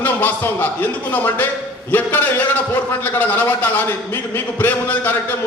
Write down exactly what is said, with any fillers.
వాస్తవంగా ఎందుకున్నామంటే ఎక్కడ ఏదైనా ఫోర్ ఫ్రంట్లు ఎక్కడ కనబడ్డా కానీ మీకు మీకు ప్రేమ ఉన్నది కరెక్టే.